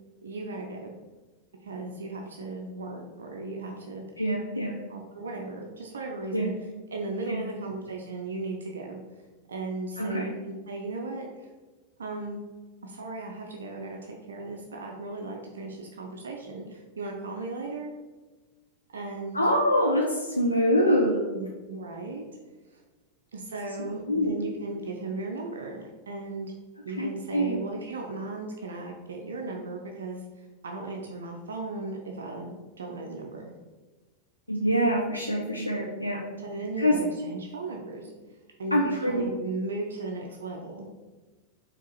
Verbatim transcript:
you gotta go because you have to work or you have to or whatever, just whatever reason, in the middle of the conversation, you need to go. And so you can say, you know what? Um, I'm sorry I have to go. I gotta take care of this, but I'd really like to finish this conversation. You want to call me later? And Oh, that's smooth. Sweet. Okay, okay. Yeah, for sure, for sure. Yeah. Because 'Cause I'm pretty